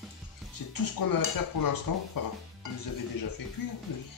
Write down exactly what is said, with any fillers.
C'est tout ce qu'on a à faire pour l'instant. Enfin, vous les avez déjà fait cuire.